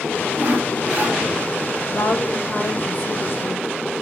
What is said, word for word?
Loud behind